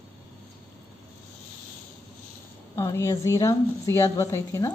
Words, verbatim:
और ये ज़ीरा ज़ियाद बताई थी ना,